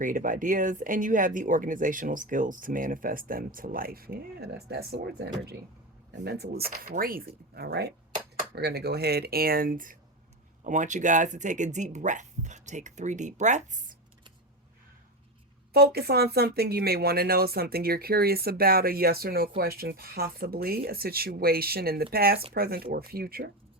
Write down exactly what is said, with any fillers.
creative ideas, and you have the organizational skills to manifest them to life. Yeah, that's that Swords energy. That mental is crazy. All right. We're going to go ahead and I want you guys to take a deep breath. Take three deep breaths. Focus on something you may want to know, something you're curious about, a yes or no question, possibly a situation in the past, present, or future.